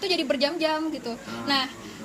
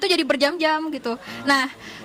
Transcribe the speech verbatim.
itu jadi berjam-jam gitu. Nah